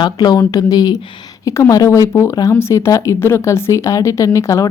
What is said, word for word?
షాక్లో ఉంటుంది. ఇక మరోవైపు రామ్ సీత ఇద్దరు కలిసి ఆడిటర్ని కలవ